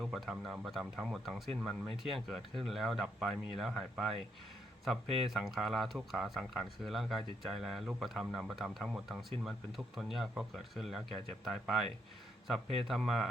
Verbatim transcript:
รูปธรรมนามธรรมทั้งหมดทั้งสิ้นมันไม่เที่ยงเกิดขึ้นแล้วดับไปมีแล้วหายไปสัพเพสังขาราทุกขาสังขารคือร่างกายจิตใจและรูปธรรมนามธรรมทั้งหมดทั้งสิ้นมันเป็นทุกข์ทนยากเพราะเกิดขึ้นแล้วแก่เจ็บตายไปสัพเพธัมมา